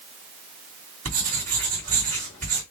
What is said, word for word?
(no speech)